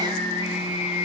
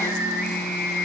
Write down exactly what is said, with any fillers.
(no speech)